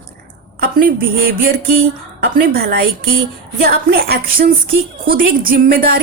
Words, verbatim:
अपने बिहेवियर की, अपने भलाई की या अपने एक्शंस की खुद एक जिम्मेदारी